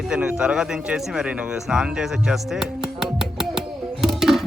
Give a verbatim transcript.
అయితే నువ్వు త్వరగా దించేసి మరి నువ్వు స్నానం చేసి వచ్చేస్తే